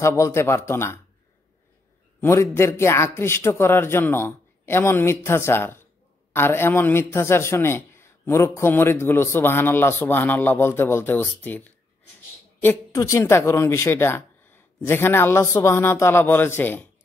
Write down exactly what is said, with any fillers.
কথা বলতে পারত না। মুরিদদেরকে আকৃষ্ট করার জন্য এমন মিথ্যাচার, আর এমন মিথ্যাচার শুনে মূর্খ মুরিদগুলো সুবহানাল্লাহ সুবহানাল্লাহ বলতে বলতে অস্থির। একটু চিন্তা করুন বিষয়টা, যেখানে আল্লাহ সুবহানাহু ওয়া তাআলা বলেছে